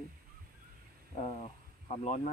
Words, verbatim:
ความร้อนมาก